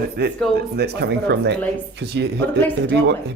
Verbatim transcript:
That, schools, that's coming from that because you, well, have, you, have